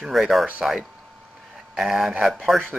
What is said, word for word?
radar site and had partially